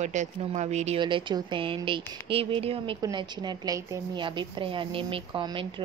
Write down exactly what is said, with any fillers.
ఫొటోస్ను మా వీడియోలో చూసేయండి. ఈ వీడియో మీకు నచ్చినట్లయితే మీ అభిప్రాయాన్ని మీ కామెంట్